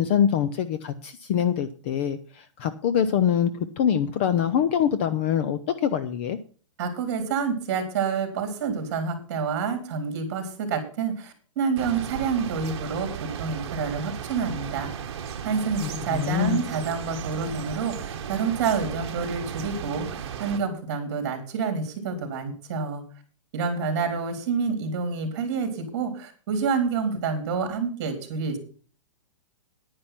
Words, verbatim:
분산 정책이 같이 진행될 때 각국에서는 교통 인프라나 환경 부담을 어떻게 관리해? 각국에선 지하철 버스 노선 확대와 전기 버스 같은 친환경 차량 도입으로 교통 인프라를 확충합니다. 환승 주차장, 음, 자전거 도로 등으로 자동차 의존도를 줄이고 환경 부담도 낮추려는 시도도 많죠. 이런 변화로 시민 이동이 편리해지고 도시 환경 부담도 함께 줄일